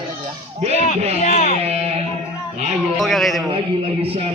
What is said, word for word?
Huwag ka kayo mo.